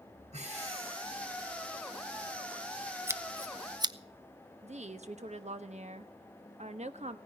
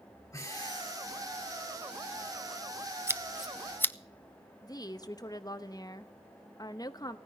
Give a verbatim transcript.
These, retorted Laudonnière, are no comp